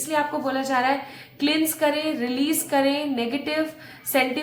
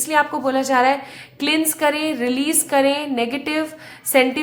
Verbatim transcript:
इसलिए आपको बोला जा रहा है क्लिंस करें, रिलीज करें नेगेटिव सेंटिमेंट